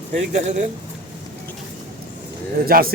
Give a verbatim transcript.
এদিক দেখে দেন জার্সি